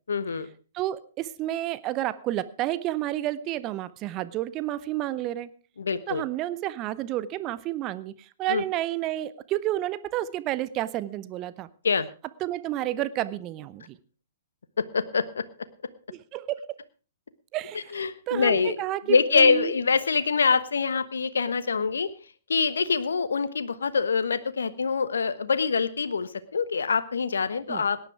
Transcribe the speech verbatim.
हुँ, हुँ। तो इसमें अगर आपको लगता है कि हमारी गलती है तो हम आपसे हाथ जोड़ के माफ़ी माँग ले रहे हैं। तो बिल्कुल। हमने उनसे हाथ जोड़ के माफ़ी माँगी। उन्होंने हुँ। नहीं, नहीं क्योंकि उन्होंने पता है उसके पहले क्या सेंटेंस बोला था? क्या? अब तो मैं तुम्हारे घर कभी नहीं आऊँगी। तो नहीं, हमने कहा कि देखिए भई वैसे लेकिन मैं आपसे यहाँ पे ये कहना चाहूँगी कि देखिए वो उनकी बहुत अ, मैं तो कहती हूँ अ, बड़ी गलती बोल सकती हूँ कि आप कहीं जा रहे हैं तो हुँ। आप